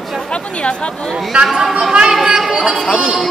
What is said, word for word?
사 분이야, 사 분. 사 분.